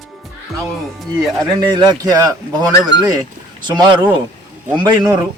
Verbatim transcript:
ನಾವು ಈ ಅರಣ್ಯ ಇಲಾಖೆಯ ಭವನದಲ್ಲಿ ಸುಮಾರು ಒಂಬೈನೂರು